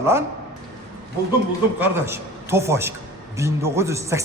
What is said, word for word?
Lan buldum buldum kardeş. Tofaşk bin dokuz yüz seksen